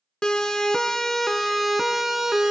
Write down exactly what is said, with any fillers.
(no speech)